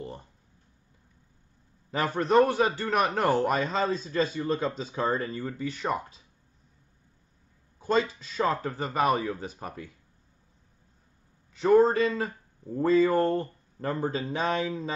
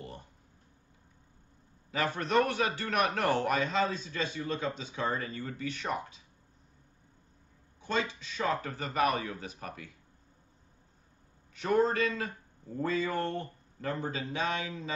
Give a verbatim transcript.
Now, for those that do not know, I highly suggest you look up this card and you would be shocked. Quite shocked of the value of this puppy. Jordan Weal, number to nine